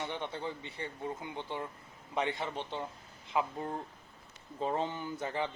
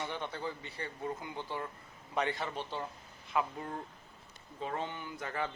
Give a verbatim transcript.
নাযায়, তাতেকৈ বিশেষ বৰষুণ বতৰ, বাৰিষাৰ বতৰ, সাপবোৰ গৰম জেগা